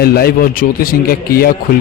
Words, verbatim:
live और ज्योति सिंह का किया खुल